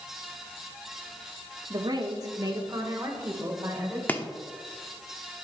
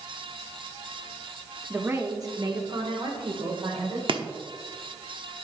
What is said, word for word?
The raids made upon our people by other